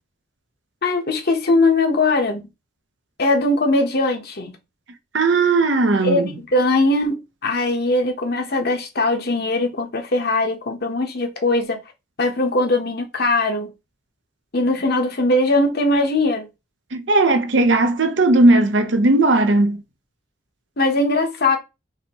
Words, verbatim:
Ah, eu esqueci o nome agora. É de um comediante. Ah, Ele ganha, aí ele começa a gastar o dinheiro e compra Ferrari, compra um monte de coisa, vai para um condomínio caro. E no final do filme ele já não tem mais dinheiro. é, porque gasta tudo mesmo, vai tudo embora. Mas é engraçado.